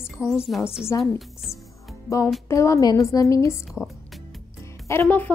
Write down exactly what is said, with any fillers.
com os nossos amigos. Bom, pelo menos na minha escola. Era uma